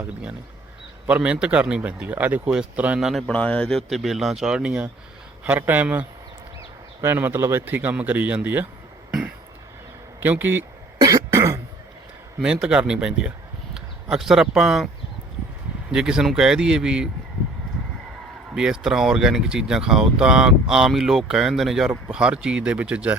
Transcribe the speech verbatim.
ਸਕਦੀਆਂ ਨੇ, ਪਰ ਮਿਹਨਤ ਕਰਨੀ ਪੈਂਦੀ ਹੈ। ਆ ਦੇਖੋ ਇਸ ਤਰ੍ਹਾਂ ਇਹਨਾਂ ਨੇ ਬਣਾਇਆ, ਇਹਦੇ ਉੱਤੇ ਬੇਲਾਂ ਚਾੜਨੀਆਂ। ਹਰ ਟਾਈਮ ਭੈਣ ਮਤਲਬ ਇੱਥੇ ਹੀ ਕੰਮ ਕਰੀ ਜਾਂਦੀ ਆ, ਕਿਉਂਕਿ ਮਿਹਨਤ ਕਰਨੀ ਪੈਂਦੀ ਆ। ਅਕਸਰ ਆਪਾਂ ਜੇ ਕਿਸੇ ਨੂੰ ਕਹਿ ਦਈਏ ਵੀ ਵੀ ਇਸ ਤਰ੍ਹਾਂ ਔਰਗੈਨਿਕ ਚੀਜ਼ਾਂ ਖਾਓ, ਤਾਂ ਆਮ ਹੀ ਲੋਕ ਕਹਿ ਦਿੰਦੇ ਨੇ ਯਾਰ ਹਰ ਚੀਜ਼ ਦੇ ਵਿੱਚ ਜ਼ਹਿਰ